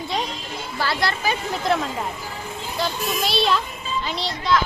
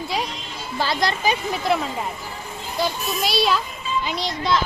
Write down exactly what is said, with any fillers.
म्हणजे बाजारपेठ मित्रमंडळात. तर तुम्ही या आणि एकदा